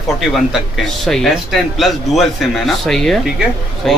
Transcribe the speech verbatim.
Forty one तक के। सही है। S ten plus dual SIM है ना। सही है। ठीक है।